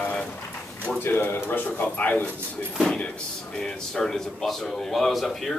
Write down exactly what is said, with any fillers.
Uh, worked at a restaurant called Islands in Phoenix and started as a busser. So while I was up here,